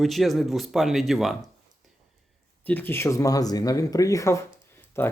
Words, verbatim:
Величезний двоспальний диван. Тільки що з магазину він приїхав. Так,